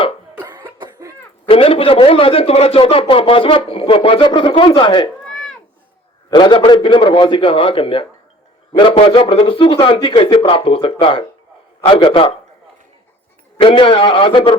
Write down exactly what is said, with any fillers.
मैंने पूछा बोल राजन तुम्हारा चौथा पांचवा पांचवा प्रश्न कौन सा है? राजा बड़े विनम्र भाव से कहा हाँ कन्या, मेरा पांचवा प्रश्न सुख शांति कैसे प्राप्त हो सकता है? अब कथा कन्या आसन पर